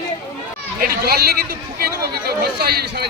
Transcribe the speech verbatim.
এটি জল নিয়ে কিন্তু ফুকে দেবো কিন্তু ভরসা